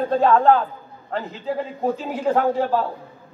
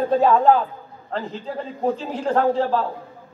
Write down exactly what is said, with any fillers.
कधी आला आणि हिचे कधी कोथिंबीर सांगू तुझ्या भाव